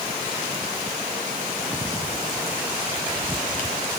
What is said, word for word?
(no speech)